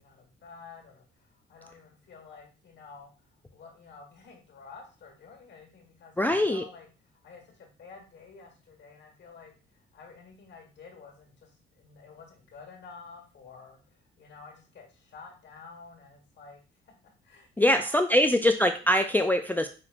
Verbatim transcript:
out of bed, or I don't even feel like, you know, lo- you know, getting dressed or doing anything because I feel Right. like I had such a bad day yesterday, and I feel like I, anything I did wasn't just, it wasn't good enough, or, you know, I just get shot down, and it's like, you Yeah, know, some days it's just like, "I can't wait for this